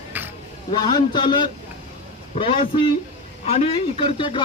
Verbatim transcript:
वाहन चालक, प्रवासी आणि इकडचे